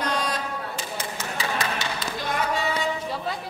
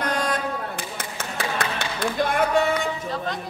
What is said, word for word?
Good job, man.